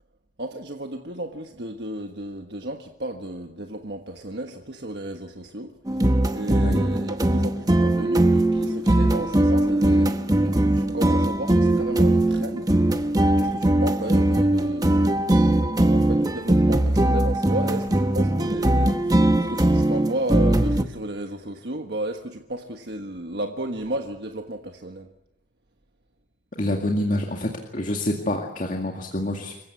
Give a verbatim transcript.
En fait, je vois de plus en plus de, de- de- de gens qui parlent de développement personnel, surtout sur les réseaux sociaux. Et il y a de plus en plus de contenu qui se crée dans ce sens. Et je commence à voir que c'est carrément une trend. Qu'est-ce que tu penses d'ailleurs de, de- en fait, du développement personnel en soi? Est-ce que tu penses que c'est, ce que je vois euh, dessus sur les réseaux sociaux, bah, est-ce que tu penses que c'est la bonne image du développement personnel? La bonne image, en fait, je sais pas carrément, parce que moi, je suis